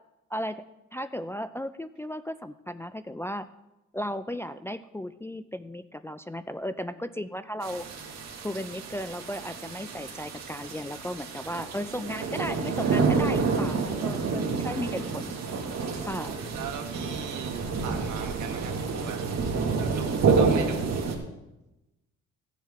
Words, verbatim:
อะไร ถ้าเกิดว่าเออพี่พี่ว่าก็สำคัญนะถ้าเกิดว่าเราก็อยากได้ครูที่เป็นมิตรกับเราใช่ไหมแต่ว่าเออแต่มันก็จริงว่าถ้าเราครูเป็นมิตรเกินเราก็อาจจะไม่ใส่ใจกับการเรียนแล้วก็เหมือนกับว่าเออส่งงานก็ได้ไม่ส่งงานก็ได้หรือเปล่าเออเออใช่มีเหตุผลค่ะแล้วแล้วพี่ผ่านมาเหมือนกันนะครับครูแบบดุก็ต้องไม่ดุ